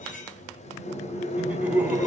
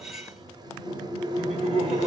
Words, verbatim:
(no speech)